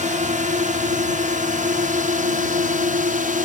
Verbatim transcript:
(no speech)